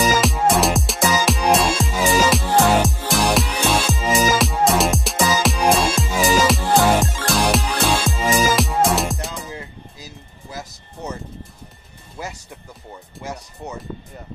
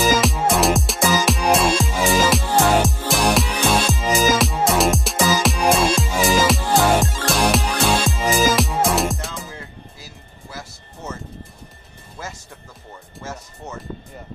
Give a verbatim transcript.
West of the fort. West yeah. Fort. Yeah.